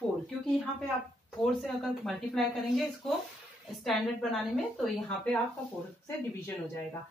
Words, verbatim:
Four, क्योंकि यहाँ पे आप फोर से अगर मल्टीप्लाई करेंगे इसको स्टैंडर्ड बनाने में तो यहाँ पे आपका फोर से डिवीजन हो जाएगा।